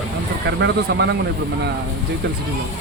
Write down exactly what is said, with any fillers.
కర్మేడతో సమానంగా ఉన్నాయి ఇప్పుడు మన జగిత్యాల సిటీలో.